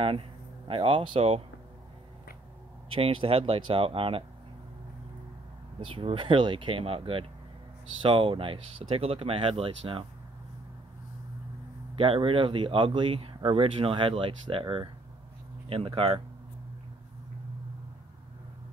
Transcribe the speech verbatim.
I also changed the headlights out on it. This really came out good. So nice. So take a look at my headlights now. Got rid of the ugly original headlights that are in the car.